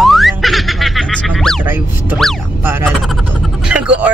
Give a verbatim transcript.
Kami ng maintenance, magda-drive through lang para lang to.